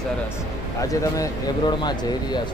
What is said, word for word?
સરસ. આજે તમે એબ્રોડમાં જઈ રહ્યા છો,